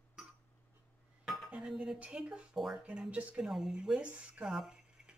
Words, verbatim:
And I'm going to take a fork and I'm just going to whisk up